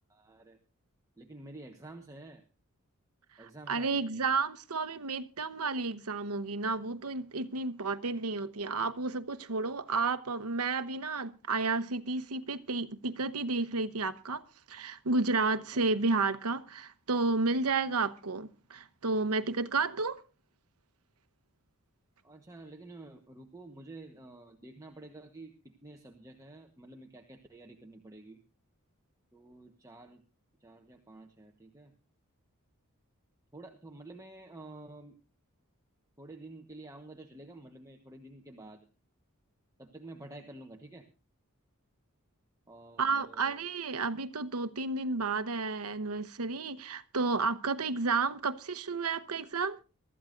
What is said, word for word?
अरे लेकिन मेरी एग्जाम्स है, एग्जाम्स है अरे अभी मेरी। एग्जाम्स तो अभी मिड टर्म वाली एग्जाम होगी ना, वो तो इत, इतनी इम्पोर्टेंट नहीं होती है। आप वो सबको छोड़ो। आप मैं अभी ना आईआरसीटीसी पे टिकट ही देख रही थी आपका, गुजरात से बिहार का। तो मिल जाएगा आपको। तो मैं टिकट काट दूँ? अच्छा लेकिन अ, रुको, मुझे अ, देखना पड़ेगा कि कितने सब्जेक्ट है, मतलब मैं क्या क्या तैयारी करनी पड़ेगी। तो चार, चार या पांच है, ठीक है। थोड़ा तो मतलब मैं अ, थोड़े दिन के लिए आऊंगा तो चलेगा, मतलब मैं थोड़े दिन के बाद, तब तक मैं पढ़ाई कर लूंगा, ठीक है। आ, और अरे अभी तो दो तीन दिन बाद है एनिवर्सरी। तो आपका तो एग्जाम कब से शुरू है, आपका एग्जाम?